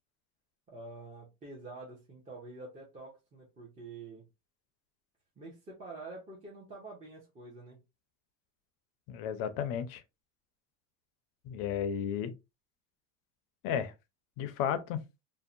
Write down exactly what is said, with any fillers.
ah, pesado, assim, talvez até tóxico, né? Porque meio que se separaram é porque não tava bem as coisas, né? Exatamente. E aí, é, de fato.